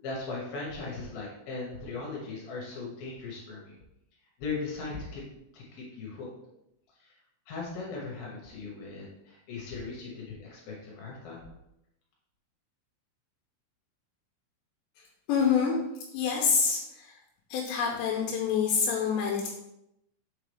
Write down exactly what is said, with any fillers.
That's why franchises like and trilogies are so dangerous for me. They're designed to keep to keep you hooked. Has that ever happened to you with a series you didn't expect to marathon? Mm-hmm. Yes, it happened to me so many